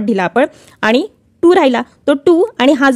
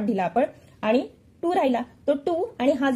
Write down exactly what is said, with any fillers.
दिला आपण आणि टू राहिला तो टू आणि हा